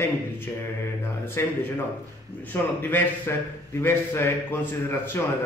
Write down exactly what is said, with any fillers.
semplice, semplice no, sono diverse, diverse considerazioni